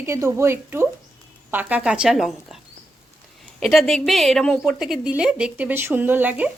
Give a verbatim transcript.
থেকে দেবো একটু পাকা কাঁচা লঙ্কা। এটা দেখবে এরম ওপর থেকে দিলে দেখতে বেশ সুন্দর লাগে।